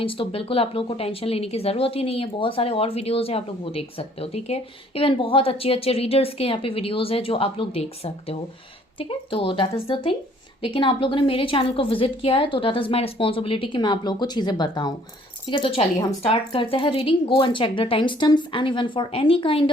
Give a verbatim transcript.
तो बिल्कुल आप लोगों को टेंशन लेने की ज़रूरत ही नहीं है। बहुत सारे और वीडियोस हैं, आप लोग वो देख सकते हो, ठीक है। इवन बहुत अच्छे अच्छे रीडर्स के यहाँ पे वीडियोस हैं जो आप लोग देख सकते हो, ठीक है। तो दैट इज़ द थिंग। लेकिन आप लोगों ने मेरे चैनल को विजिट किया है तो दैट इज़ माई रिस्पॉन्सिबिलिटी कि मैं आप लोगों को चीज़ें बताऊँ, ठीक है। तो चलिए हम स्टार्ट करते हैं reading. Go and check the time stamps and even for any kind